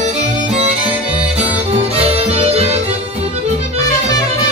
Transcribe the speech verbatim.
(no speech)